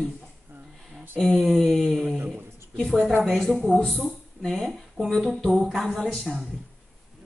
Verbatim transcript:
é, que foi através do curso, né, com meu tutor, Carlos Alexandre.